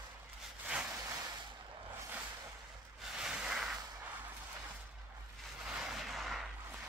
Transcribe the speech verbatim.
(no speech)